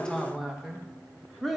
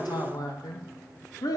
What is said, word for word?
Top laughing.